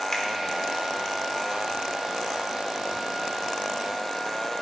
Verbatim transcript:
(no speech)